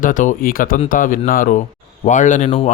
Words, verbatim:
తో ఈ కథంతా విన్నారు. వాళ్ళని నువ్వు